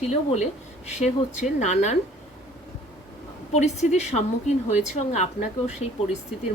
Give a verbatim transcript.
ছিল বলে সে হচ্ছে নানান পরিস্থিতির সম্মুখীন হয়েছে এবং আপনাকেও সেই পরিস্থিতির